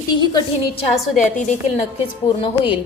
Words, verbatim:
कितीही कठीण इच्छा असू द्या ती देखील नक्कीच पूर्ण होईल.